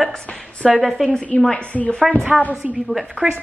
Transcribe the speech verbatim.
So they're things that you might see your friends have or see people get for Christmas.